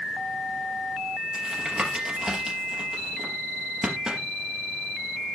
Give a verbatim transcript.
(no speech)